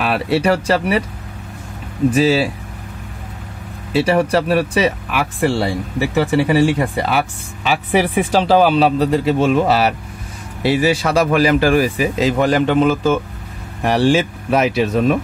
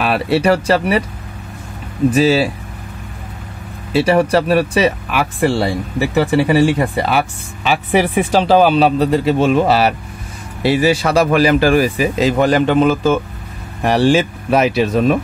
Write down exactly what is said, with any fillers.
আর এটা হচ্ছে আপনার যে এটা হচ্ছে আপনার হচ্ছে আক্সেল লাইন, দেখতে পাচ্ছেন এখানে লেখা আছে আক্স আক্সের সিস্টেমটাও আমরা আপনাদেরকে বলবো। আর এই যে সাদা ভলিউমটা রয়েছে এই ভলিউমটা মূলত লেফট রাইটের জন্য।